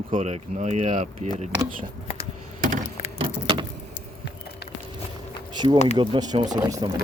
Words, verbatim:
korek. No ja pierniczę. Siłą i godnością osobistą.